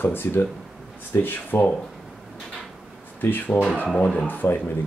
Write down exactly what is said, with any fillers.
considered stage four. Stage four is more than five milligrams.